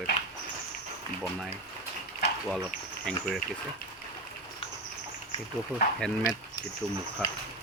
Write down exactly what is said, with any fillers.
বনাই ৱালত হেং কৰি ৰাখিছে। এইটো হ'ল হেণ্ডমেড যিটো মুখা